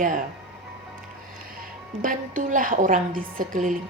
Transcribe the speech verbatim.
Ya, bantulah orang di sekeliling